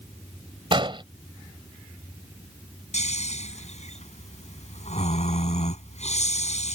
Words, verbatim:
(no speech)